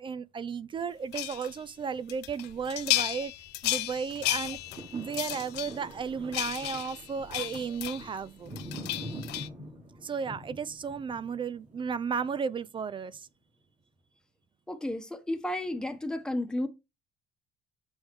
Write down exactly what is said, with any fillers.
In Aligarh, it is also celebrated worldwide, Dubai, and wherever the alumni of uh, A M U have worked. So yeah, it is so memorable, memorable for us. Okay, so if I get to the conclusion,